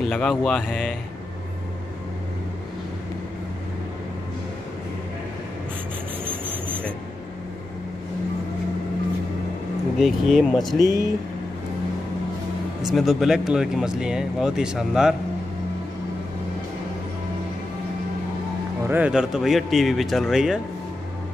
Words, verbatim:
लगा हुआ है। देखिए मछली, इसमें दो ब्लैक कलर की मछली हैं, बहुत ही शानदार। और इधर तो भैया टीवी भी चल रही है।